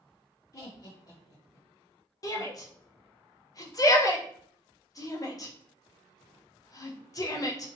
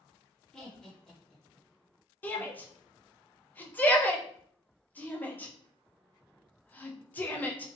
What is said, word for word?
Damn it! Damn it! Damn it! Oh, damn it!